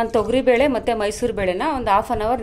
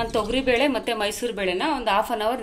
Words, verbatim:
ತೊಗರಿ ಬೇಳೆ ಮತ್ತೆ ಮೈಸೂರು ಬೇಳೆನ ಒಂದು ಹಾಫ್ ಅನ್ ಅವರ್